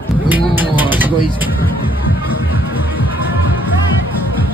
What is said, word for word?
おー、すごい。